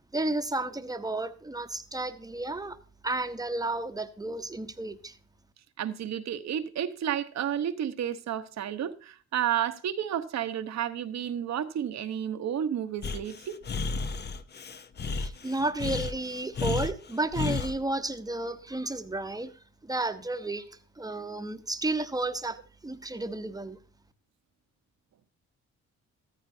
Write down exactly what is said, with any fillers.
There is something about nostalgia and the love that goes into it. Absolutely. It, it's like a little taste of childhood. Uh, speaking of childhood, have you been watching any old movies lately? Not really old, but I rewatched The Princess Bride the other week. Um, still holds up incredibly well.